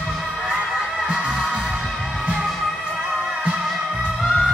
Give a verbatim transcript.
(no speech)